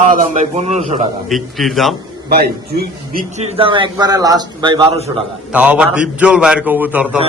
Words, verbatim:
দাম ভাই পনেরোশো টাকা। বিক্রির দাম ভাই বিক্রির দাম একবারে লাস্ট ভাই বারোশো টাকা। তাও আবার ডিপজল ভাইয়ের কবুতর।